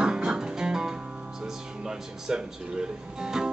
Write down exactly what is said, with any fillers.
So this is from nineteen seventy, really.